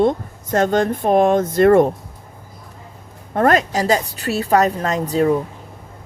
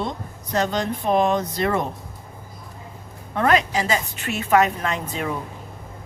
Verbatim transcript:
seven four zero. Alright, and that's three five nine zero.